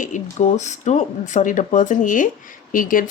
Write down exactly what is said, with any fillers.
it goes to, sorry, the person A, he gets